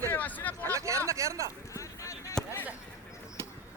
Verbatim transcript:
കേറണ്ട കേറണ്ട